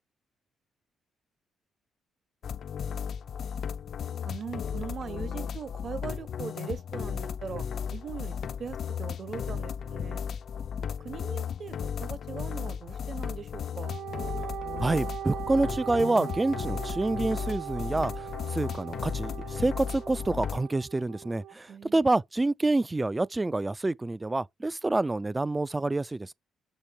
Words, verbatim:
あの、この前友人と海外旅行でレストランに行ったら日本より食べやすくて驚いたんですよね。国によって物価が違うのはどうしてなんでしょうか？はい、物価の違いは現地の賃金水準や通貨の価値、生活コストが関係しているんですね。例えええ。ば人件費や家賃が安い国ではレストランの値段も下がりやすいです。